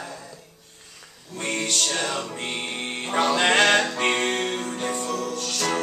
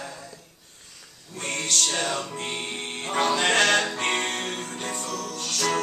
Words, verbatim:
We shall meet on that